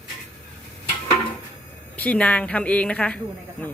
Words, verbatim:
พี่นางทำเองนะคะดูในกระทะ